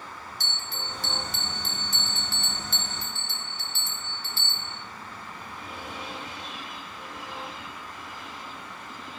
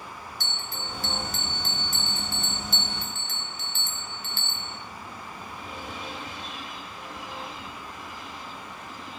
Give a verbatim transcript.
(no speech)